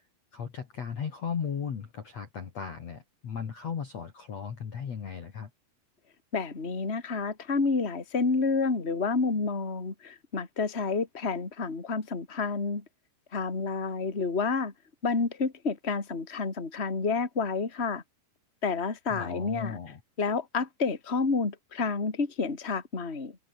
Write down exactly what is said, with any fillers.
เขาจัดการให้ข้อมูลกับฉากต่างๆเนี่ยมันเข้ามาสอดคล้องกันได้ยังไงล่ะครับแบบนี้นะคะถ้ามีหลายเส้นเรื่องหรือว่ามุมมองมักจะใช้แผนผังความสัมพันธ์ไทม์ไลน์หรือว่าบันทึกเหตุการณ์สำคัญสำคัญแยกไว้ค่ะแต่ละอ๋อ สายเนี่ยแล้วอัปเดตข้อมูลทุกครั้งที่เขียนฉากใหม่